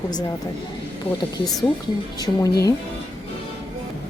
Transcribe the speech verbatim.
взяти по такій сукні. Чому ні?